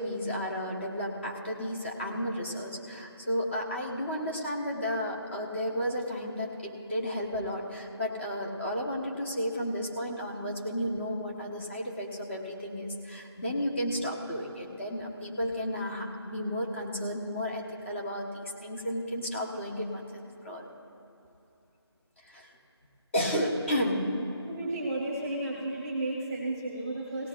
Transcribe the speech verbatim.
These are uh, developed after these animal research. So uh, I do understand that the, uh, there was a time that it did help a lot, but uh, all I wanted to say from this point onwards, when you know what are the side effects of everything is, then you can stop doing it. Then uh, people can uh, ha- be more concerned, more ethical about these things, and can stop doing it once and for all. Absolutely, what you're saying absolutely makes sense. You know, the first